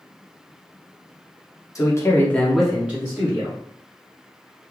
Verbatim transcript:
So he carried them with him to the studio.